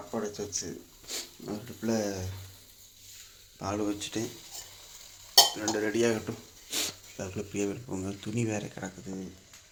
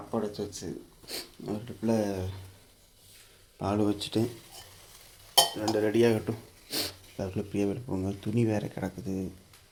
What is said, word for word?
படுத்து வச்சு அடுப்பில் பால் வச்சுட்டேன். ரெண்டு ரெடியாகட்டும். அதுக்குள்ளே பிரியா போங்க. துணி வேறு கிடக்குது.